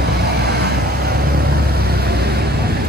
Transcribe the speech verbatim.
(no speech)